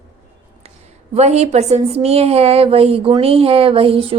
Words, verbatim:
वही प्रशंसनीय है, वही गुणी है, वही